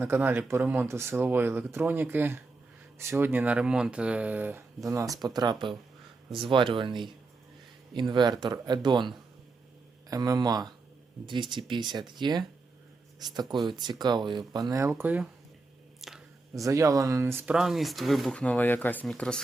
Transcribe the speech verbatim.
На каналі по ремонту силової електроніки. Сьогодні на ремонт до нас потрапив зварювальний інвертор Edon ем ем ей двісті п'ятдесят Е з такою цікавою панелкою. Заявлена несправність, вибухнула якась мікросхема.